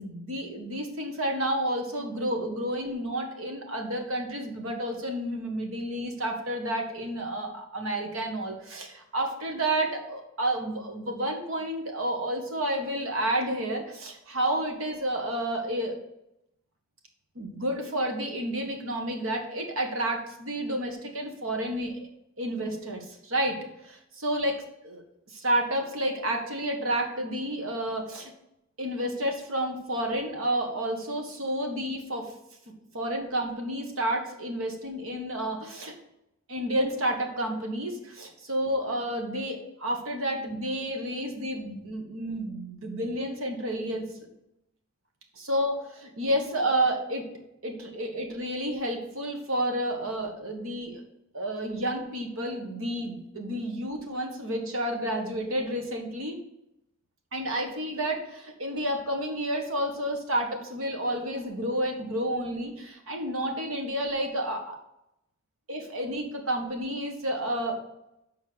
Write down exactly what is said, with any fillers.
the, these things are now also grow, growing not in other countries but also in M- middle east, after that in uh, america and all. After that, uh, w- w- one point uh, also I will add here, how it is uh, uh, good for the Indian economic, that it attracts the domestic and foreign i- investors, right? So, like startups, like actually attract the uh, investors from foreign, uh, also. So the for foreign company starts investing in uh, Indian startup companies. So uh, they, after that, they raise the mm, mm, billions and trillions. So yes, uh, it it it really helpful for uh, uh, the uh, young people, the the youth ones which are graduated recently. And I feel that in the upcoming years also, startups will always grow and grow only, and not in India. Like uh, if any c- company is uh,